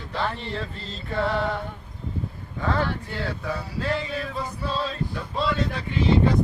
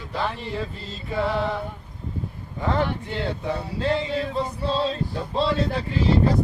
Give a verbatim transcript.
Питание Вика, а где-то неги возной, до боли, до крика.